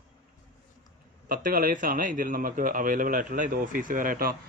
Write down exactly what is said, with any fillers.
പത്ത് കളേഴ്സാണ് ഇതിൽ നമുക്ക് അവൈലബിൾ ആയിട്ടുള്ള. ഇത് ഓഫീസ് വെയർ ആയിട്ടോ